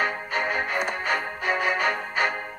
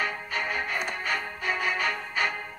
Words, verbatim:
(no speech)